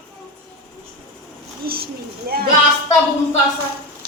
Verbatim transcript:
Bismillah. Gasta bunun kasa.